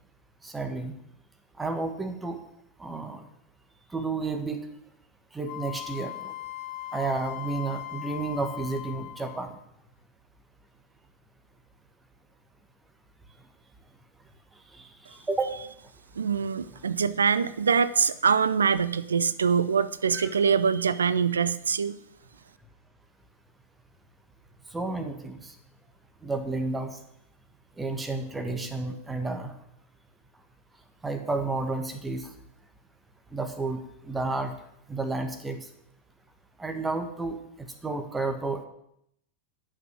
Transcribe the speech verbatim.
Sadly, I am hoping to uh, to do a big trip next year. I have been uh, dreaming of visiting Japan. Mm, Japan, that's on my bucket list too. What specifically about Japan interests you? So many things. The blend of ancient tradition and uh, hyper modern cities, the food, the art, the landscapes. I'd love to explore Kyoto